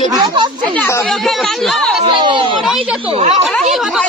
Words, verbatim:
হচ্ছে